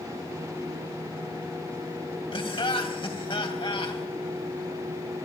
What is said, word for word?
(no speech)